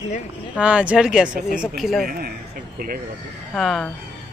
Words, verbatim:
हाँ झड़ गया सब, ये सब खिला। हाँ